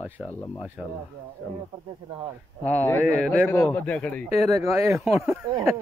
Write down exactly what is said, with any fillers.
माशाअल्लाह माशाअल्लाह। हाँ ये देखो ये देखो ये